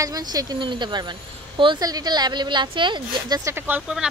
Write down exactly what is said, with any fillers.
আসবেন সে কিন্তু নিতে পারবেন। হোলসেল রিটেল অ্যাভেলেবেল আছে, জাস্ট একটা কল করবেন।